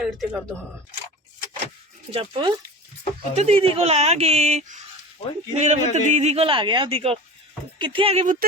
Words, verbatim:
Side ਤੇ ਕਰ ਦੋ। ਹਾਂ ਜੱਪ ਪੁੱਤ ਦੀਦੀ ਕੋਲ ਆ ਗਏ, ਮੇਰਾ ਪੁੱਤ ਦੀਦੀ ਕੋਲ ਆ ਗਿਆ। ਉਹਦੀ ਕੋਲ ਕਿੱਥੇ ਆ ਗਏ ਪੁੱਤ?